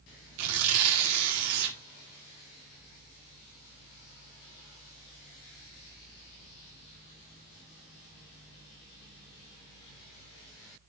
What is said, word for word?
(no speech)